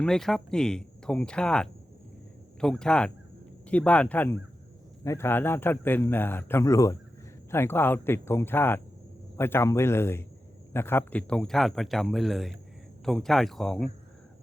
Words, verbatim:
เห็นไหมครับนี่ธงชาติธงชาติที่บ้านท่านในฐานะท่านเป็นตำรวจท่านก็เอาติดธงชาติประจำไว้เลยนะครับติดธงชาติประจำไว้เลยธงชาติของ